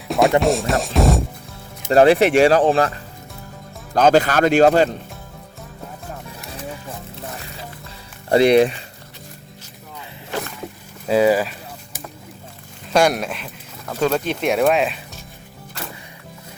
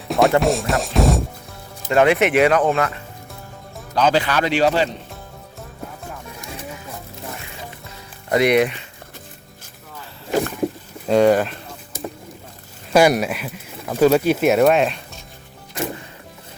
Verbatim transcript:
ขอจมูกนะครับแต่เราได้เศษเยอะเนาะอมนะเราเอาไปคราฟเลยดีวะเพื่อนเอาดีเออท่านทำธุรกิจเสียด้วย